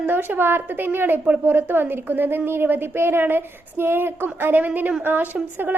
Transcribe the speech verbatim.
സന്തോഷ വാർത്ത തന്നെയാണ് ഇപ്പോൾ പുറത്തു വന്നിരിക്കുന്നത്. നിരവധി പേരാണ് സ്നേഹക്കും അരവിന്ദിനും ആശംസകൾ